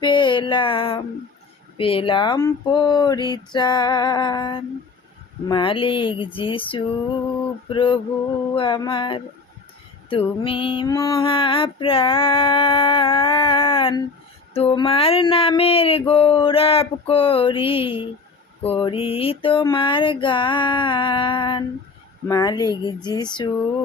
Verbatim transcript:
পেলাম পেলাম পরিত্রাণ। মালিক যিশু প্রভু আমার, তুমি মহাপ্রাণ। তোমার নামের গৌরব করি করি তোমার গান। মালিক যিশু